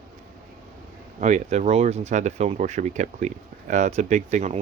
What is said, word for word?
Oh yeah, the rollers inside the film door should be kept clean. Uh, it's a big thing on